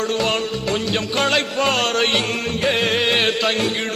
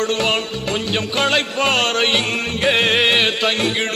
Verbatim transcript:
கொஞ்சம் களைப்பாறை இங்கே தங்கிடும்.